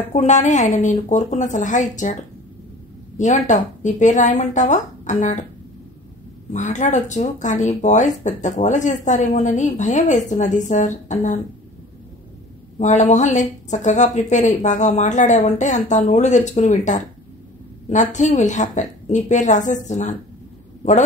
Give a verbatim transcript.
అడగకుండానే ఆయన నేను కోరుకున్న సలహా ఇచ్చాడు. ఏమంటావు, నీ పేరు రాయమంటావా అన్నాడు. మాట్లాడొచ్చు, కానీ బాయ్స్ పెద్ద గోల చేస్తారేమోనని భయం వేస్తున్నది సార్ అన్నాను. వాళ్ళ మొహంలే, చక్కగా ప్రిపేర్ అయ్యి బాగా మాట్లాడావంటే అంతా నోళ్లు తెరుచుకుని వింటారు. Nothing will happen. నీ పేరు రాసేస్తున్నాను. గొడవ